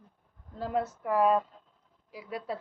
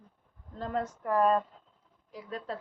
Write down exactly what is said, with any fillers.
नमस्कार. एकदा